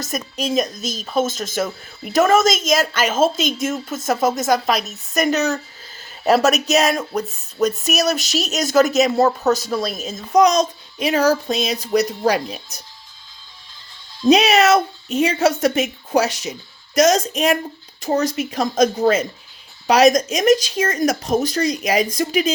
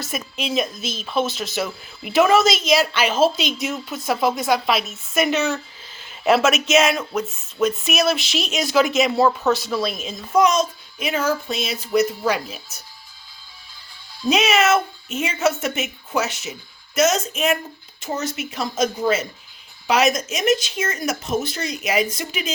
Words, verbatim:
person in the poster. So we don't know that yet. I hope they do put some focus on finding Cinder. And but again, with with Salem, she is going to get more personally involved in her plans with Remnant. Now, here comes the big question. Does Ann Torv become a Grimm? By the image here in the poster, I zoomed it in.